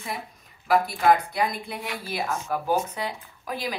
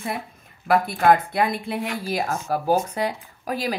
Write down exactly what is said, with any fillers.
है। बाकी कार्ड्स क्या निकले हैं, ये आपका बॉक्स है और ये